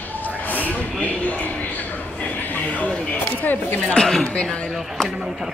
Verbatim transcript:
¿Tú sabes por qué me da pena de los que no me gustan?